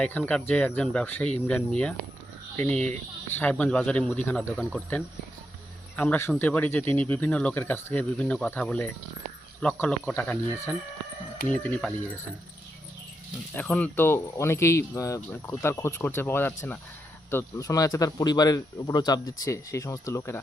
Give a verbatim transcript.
এখানকার যে একজন ব্যবসায়ী ইমরান মিয়া, তিনি সাহেবগঞ্জ বাজারে মুদিখানার দোকান করতেন। আমরা শুনতে পারি যে তিনি বিভিন্ন লোকের কাছ থেকে বিভিন্ন কথা বলে লক্ষ লক্ষ টাকা নিয়েছেন, নিয়ে তিনি পালিয়ে গেছেন। এখন তো অনেকেই তার খোঁজ করছে, পাওয়া যাচ্ছে না। তো শোনা যাচ্ছে তার পরিবারের উপরেও চাপ দিচ্ছে সেই সমস্ত লোকেরা।